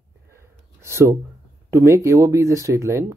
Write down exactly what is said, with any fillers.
So to make A O B is a straight line,